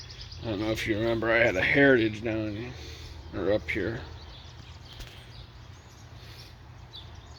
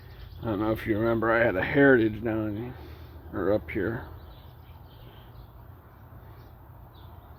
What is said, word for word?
I don't know if you remember, I had a Heritage down or up here.